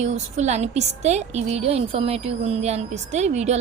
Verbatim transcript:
useful అనిపిస్తే, ఈ video ఇన్ఫర్మేటివ్గా ఉంది అనిపిస్తే వీడియో